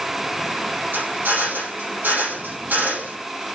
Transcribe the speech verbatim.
(no speech)